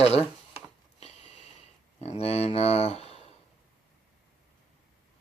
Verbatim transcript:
together. And then uh,